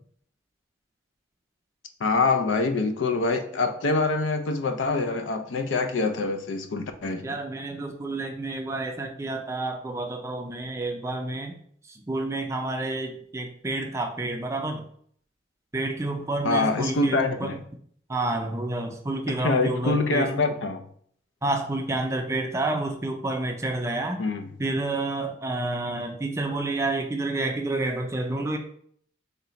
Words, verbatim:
हाँ भाई बिल्कुल भाई। अपने बारे में कुछ बताओ यार, आपने क्या किया था वैसे स्कूल टाइम पे। यार मैंने तो स्कूल लाइफ में एक बार ऐसा किया था, आपको बताता हूँ। मैं एक बार मैं स्कूल में एक हमारे एक पेड़ था, पेड़ बराबर। पेड़ के ऊपर मैं हाँ स्कूल स्कूल के टाइम ऊपर, में। हाँ वो स्कूल के ग्राउंड के अच्छा उधर स्कूल के पे, अंदर था। हाँ स्कूल के अंदर पेड़ था, उसके ऊपर मैं चढ़ गया। हम्म। फिर टीचर बोले यार ये किधर गया किधर गया बच्चा ढूंढो।